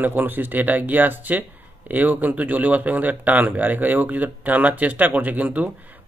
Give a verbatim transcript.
কোনো সিস্টেম এটা এগিয়ে আসছে, এও কিন্তু জলীয় বাষ্প এখান থেকে টানবে, আর এখানে এও কিছু টানার চেষ্টা করছে কিন্তু